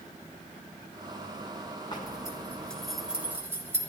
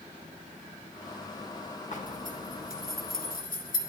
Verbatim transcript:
(no speech)